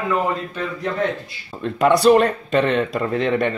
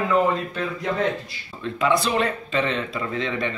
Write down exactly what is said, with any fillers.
Li per diabetici. Il parasole per, per vedere bene